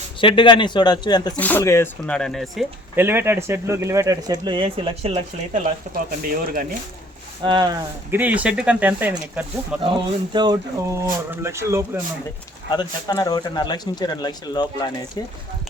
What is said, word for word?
Shed కానీ చూడొచ్చు ఎంత సింపుల్గా వేసుకున్నాడు అనేసి. ఎలివేటెడ్ షెడ్లు గిలివేటెడ్ షెడ్లు వేసి లక్షలు లక్షలు అయితే లక్షపోకండి ఎవరు కానీ. గిరి ఈ షెడ్కి అంత ఎంత అయింది నీకు ఖర్చు మొత్తం? ఇంత రెండు లక్షల లోపల ఉంది. అతను చెప్తున్నారు ఒకటిన్నర లక్షల నుంచి రెండు లక్షల లోపల అనేసి.